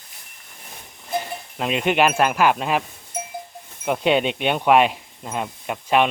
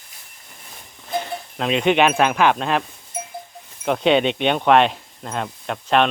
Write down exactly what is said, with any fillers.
นั่นก็คือการสร้างภาพนะครับก็แค่เด็กเลี้ยงควายนะครับกับชาว